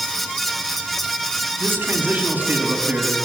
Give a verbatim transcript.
This transitional state of affairs